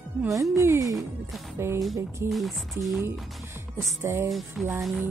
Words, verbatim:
Wendy, cafe, Vicky, Steve, Steph, Lani.